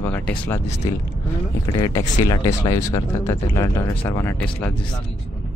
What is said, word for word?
बघा टेस्ला दिसतील इकडे, टॅक्सीला टेस्ला यूज करतात तर त्याला सर्वांना टेस्ला दिसतील.